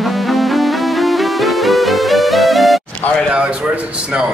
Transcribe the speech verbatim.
All right, Alex, where is it snowing?